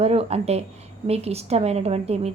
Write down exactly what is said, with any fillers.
ఎవరు అంటే మీకు ఇష్టమైనటువంటి మీ